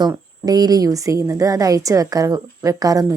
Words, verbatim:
Daily use ചെയ്യുന്നത്. അത് അഴിച്ച് വെക്കാറ് വെക്കാറൊന്നുമില്ല.